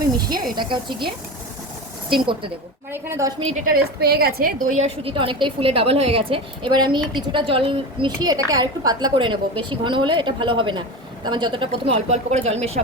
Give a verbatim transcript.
মিশিয়ে এটাকে হচ্ছে গিয়ে স্টিম করতে দেবো। আমার এখানে দশ মিনিট এটা রেস্ট পেয়ে গেছে, দই আর সুজিটা অনেকটাই ফুলে ডাবল হয়ে গেছে। এবার আমি কিছুটা জল মিশিয়ে এটাকে আর একটু পাতলা করে নেব, বেশি ঘন হলে এটা ভালো হবে না। তো আমার যতটা প্রথমে অল্প অল্প করে জল মেশাবো।